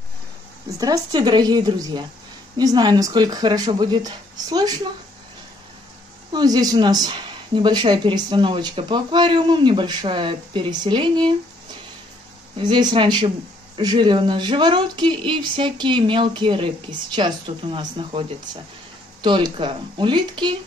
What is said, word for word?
Здравствуйте, дорогие друзья! Не знаю, насколько хорошо будет слышно. Ну, здесь у нас небольшая перестановочка по аквариумам, небольшое переселение. Здесь раньше жили у нас живородки и всякие мелкие рыбки. Сейчас тут у нас находятся только улитки,